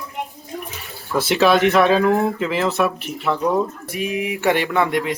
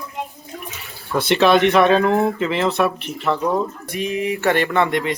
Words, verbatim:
ਸਤਿ ਸ਼੍ਰੀ ਅਕਾਲ ਜੀ ਸਾਰਿਆਂ ਨੂੰ, ਕਿਵੇਂ ਹੋ? ਸਭ ਠੀਕ ਠਾਕ ਹੋ? ਅਸੀਂ ਘਰੇ ਬਣਾਉਂਦੇ ਪਏ